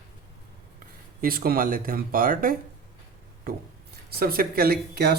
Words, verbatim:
इसको मान लेते हैं हम पार्ट टू। सबसे पहले क्या